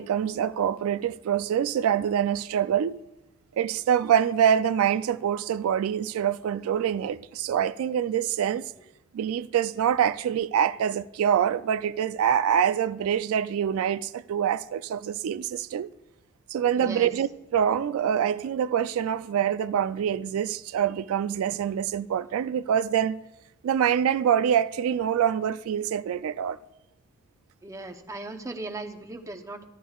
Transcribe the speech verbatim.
becomes a cooperative process rather than a struggle. It's the one where the mind supports the body instead of controlling it. So I think in this sense, belief does not actually act as a cure, but it is a- as a bridge that reunites uh, two aspects of the same system. So when the bridge is Yes. strong, uh, I think the question of where the boundary exists uh, becomes less and less important, because then the mind and body actually no longer feel separate at all. Yes, I also realize belief does not